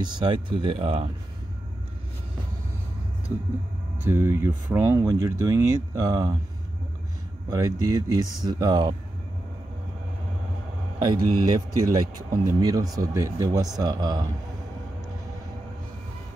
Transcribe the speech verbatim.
this side to the uh, to, to your front when you're doing it. Uh, what I did is uh, I left it like on the middle, so there, there was a, a